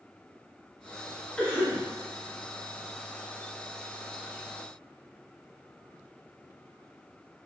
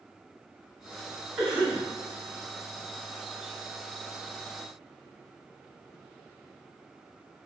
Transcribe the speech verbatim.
(no speech)